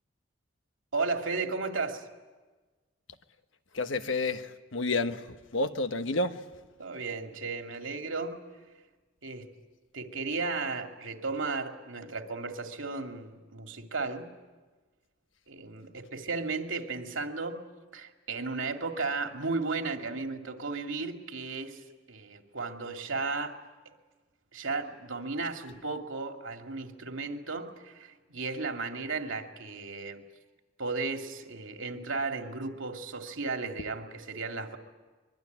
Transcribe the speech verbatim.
Hola Fede, ¿cómo estás? ¿Qué hace Fede? Muy bien. ¿Vos todo tranquilo? Todo bien, che, me alegro. Este, quería retomar nuestra conversación musical, em, especialmente pensando en una época muy buena que a mí me tocó vivir, que es eh, cuando ya, ya dominás un poco algún instrumento y es la manera en la que podés eh, entrar en grupos sociales, digamos que serían las bandas.